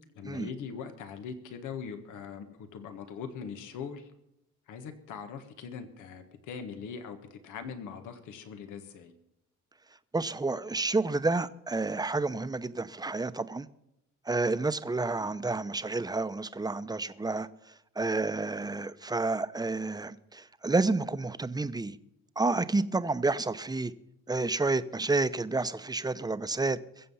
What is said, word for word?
لمّا إمم. ييجي وقت عليك كده ويبقى وتبقى مضغوط من الشغل، عايزك تعرّف لي كده أنت بتعمل إيه أو بتتعامل مع ضغط الشغل ده إزاي؟ بُص، هو الشغل ده آآ حاجة مهمة جدًا في الحياة طبعًا، آآ الناس كلّها عندها مشاغلها والناس كلّها عندها شغلها، آآ ف آآ لازم نكون مهتمين بيه. آه أكيد طبعًا بيحصل فيه آآ شوية مشاكل، بيحصل فيه شوية ملابسات،